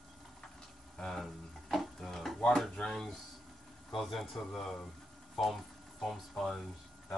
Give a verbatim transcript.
and the water drains, goes into the foam foam sponge.